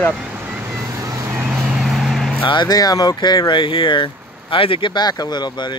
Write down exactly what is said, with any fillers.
I think I'm okay right here. Isaac, get back a little, buddy.